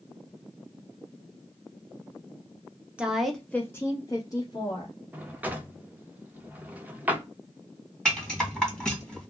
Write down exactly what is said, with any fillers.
Died fifteen fifty-four.